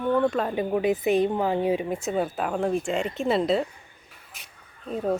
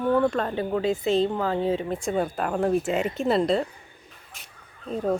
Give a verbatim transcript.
മൂന്ന് പ്ലാന്റും കൂടി സെയിം വാങ്ങി ഒരുമിച്ച് നിർത്താമെന്ന് വിചാരിക്കുന്നുണ്ട്. ഈ റോസ്